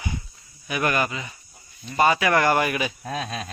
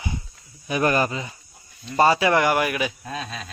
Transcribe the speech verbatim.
हे बघा आपलं पाहते बघा बघा इकडे.